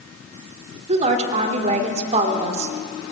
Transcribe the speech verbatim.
Two large army wagons followed us.